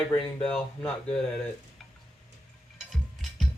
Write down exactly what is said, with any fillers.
Vibrating bell. I'm not good at it.